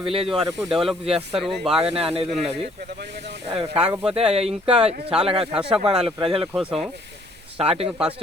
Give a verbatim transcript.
Village వరకు develop చేస్తారు బాగానే అనేది ఉన్నది. కాకపోతే ఇంకా చాలా కష్టపడాలి ప్రజల కోసం. Starting first